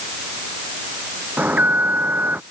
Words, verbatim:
(no speech)